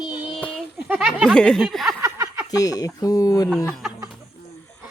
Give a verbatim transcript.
จีคูณ